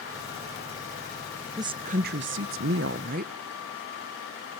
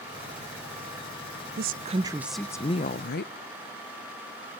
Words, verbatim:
This country suits me all right.